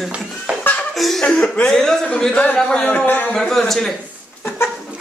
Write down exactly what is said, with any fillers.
Si él no se comió todo el agua, yo no voy a comer todo el chile.